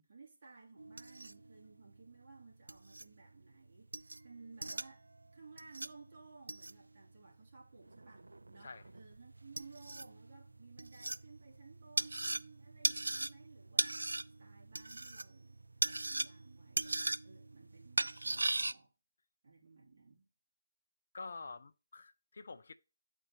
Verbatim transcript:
ในสไตล์ของบ้านเคยมีความคิดไหมว่ามันจะออกมาเป็นแบบไหนเป็นแบบว่าข้างล่างโล่งโจ้งเหมือนแบบต่างจังหวัดเขาชอบปลูกใช่ป่ะเนาะเออข้างโล่งๆแล้วก็มีบันไดขึ้นไปชั้นบนอะไรอย่างนี้ไหมหรือว่าสไตล์บ้านที่เราวางไว้ว่าเออมันเป็นแบบที่เราชอบอะไรประมาณนั้นก็ที่ผมคิด